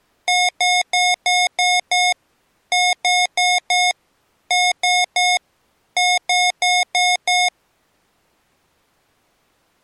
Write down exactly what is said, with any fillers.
(no speech)